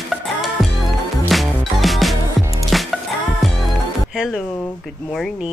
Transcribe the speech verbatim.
Hello, good morning.